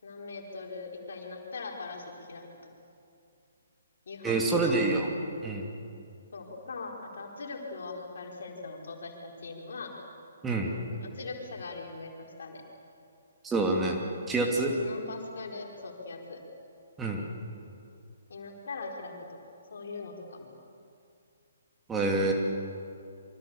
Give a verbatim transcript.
何メートル以下になったらパラシュート開くという。えー、それでいいよ。うん。そう。まあ、あと圧力を測るセンサーを搭載したチームは、うん。圧力差があるよ、上と下で。そうだね。気圧？何パスカル、そう、気圧。うん。になったら開くと。そういうのとかも。えー。